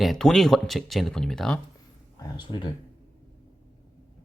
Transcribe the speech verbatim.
네, 돈이 제, 제 핸드폰입니다. 아, 소리를